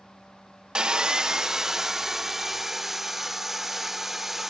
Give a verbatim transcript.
(no speech)